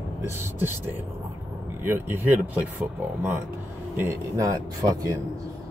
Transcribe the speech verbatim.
Just, just stay in the locker room. You're, you're here to play football, not, not fucking